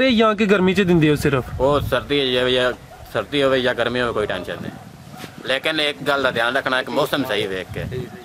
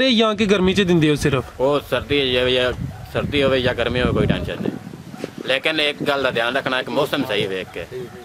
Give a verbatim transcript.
यहाँ के गर्मी च दिंदे हो सिर्फ वो सर्दी या सर्दी हो या गर्मी हो कोई टेंशन नहीं, लेकिन एक गल का ध्यान रखना कि मौसम सही वेख के